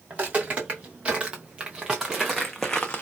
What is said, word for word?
(no speech)